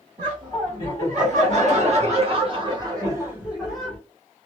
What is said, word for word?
(no speech)